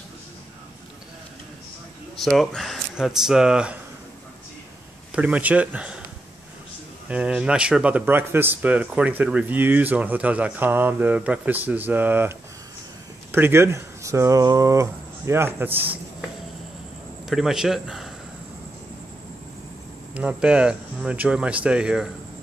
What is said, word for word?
So that's uh, pretty much it. And not sure about the breakfast, but according to the reviews on hotels dot com, the breakfast is uh, pretty good. So yeah, that's pretty much it. Not bad. I'm gonna enjoy my stay here.